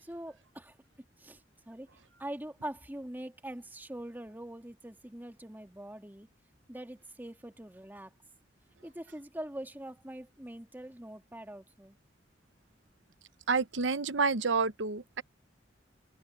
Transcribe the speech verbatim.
So, sorry, I do a few neck and shoulder rolls. It's a signal to my body that it's safer to relax. It's a physical version of my mental notepad, also. I clench my jaw too.